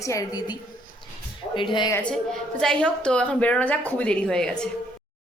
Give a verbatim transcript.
আর দিদি রেডি হয়ে গেছে। তো যাই হোক, তো এখন বেরোনো যাক, খুবই দেরি হয়ে গেছে।